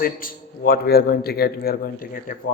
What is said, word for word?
it, what we are going to get, we are going to get a